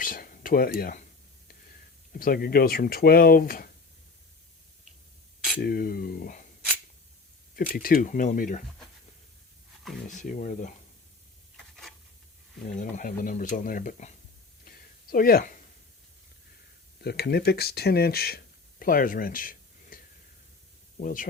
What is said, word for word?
twelve, yeah. Looks like it goes from twelve to fifty-two millimeter. Let me see where the, yeah, they don't have the numbers on there, but, so yeah. The Knipex ten inch pliers wrench. We'll try